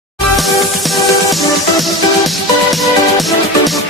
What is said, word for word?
(no speech)